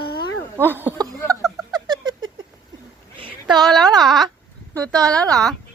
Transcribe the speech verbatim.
โตแล้วเหรอหนูโตแล้วเหรอ